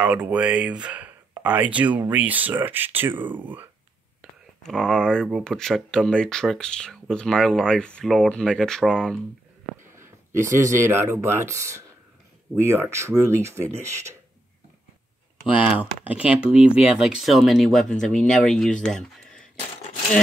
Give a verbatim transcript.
Soundwave, I do research too. I will protect the Matrix with my life, Lord Megatron. This is it, Autobots. We are truly finished. Wow, I can't believe we have like so many weapons and we never use them.